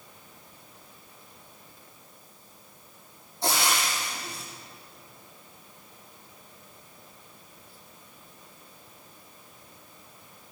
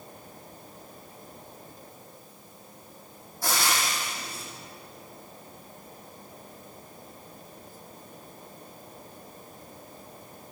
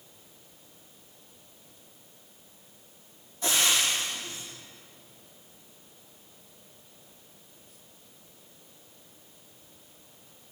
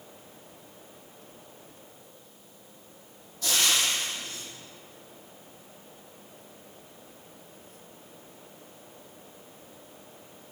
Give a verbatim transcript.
(no speech)